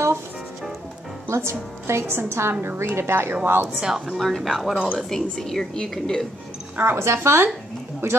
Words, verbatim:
Let's take some time to read about your wild self and learn about what all the things that you you can do. All right, was that fun? Would you